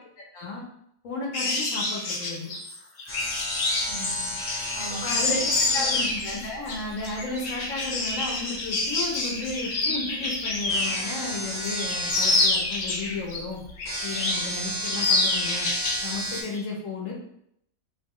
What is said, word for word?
என்னன்னா, போன தடவை சாப்பாடு போடுறது. ஆமா. அதுல ஸ்டார்ட் ஆகுறதுனால அது அதுல ஸ்டார்ட் ஆகுறதுனால அவங்களுக்கு எப்படியும் அது வந்து எப்படி இன்ட்ரடியூஸ் பண்ணிடுறாங்கன்னா, இது வந்து கலர்ஃபுல்லா இருக்கும். இந்த வீடியோ வரும். இத நமக்கு நினைச்சதெல்லாம் பண்ணுவாங்க. நமக்கு தெரிஞ்ச ஃபோனு